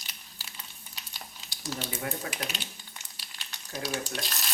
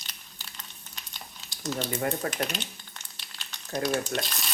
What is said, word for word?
கொஞ்சம் அப்படி வறுபட்டதும் கருவேப்பிலை